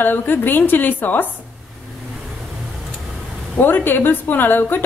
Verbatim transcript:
அளவுக்கு green chili sauce, ஒரு table spoon அளவுக்கு